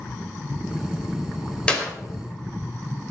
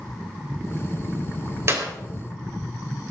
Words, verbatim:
(no speech)